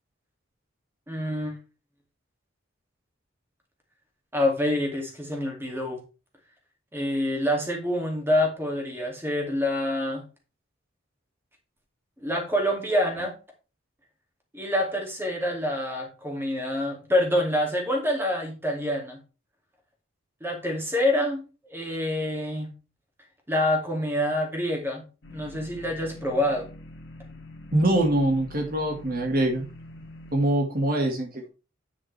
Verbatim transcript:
Mm, a ver, es que se me olvidó. Eh, la segunda podría ser la, la colombiana y la tercera la comida, perdón, la segunda la italiana. La tercera, eh, la comida griega. No sé si la hayas probado. No, no, nunca he probado comida griega. ¿Cómo, cómo es? ¿En qué?